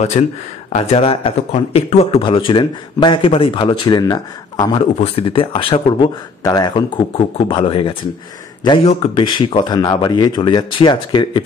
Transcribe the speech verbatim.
আছেন আর যারা এতক্ষণ একটু একটু ভালো ছিলেন বা একেবারেই ভালো ছিলেন না আমার উপস্থিতিতে আশা করব তারা এখন খুব খুব খুব ভালো হয়ে গেছেন। যাই হোক, বেশি কথা না বাড়িয়ে চলে যাচ্ছি আজকের